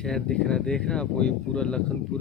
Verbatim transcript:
शहर दिख रहा है, देख रहा है आपको ये पूरा लखनपुर